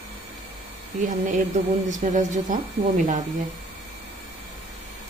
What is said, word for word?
ये हमने एक दो बूंद इसमें रस जो था वो मिला दिया है।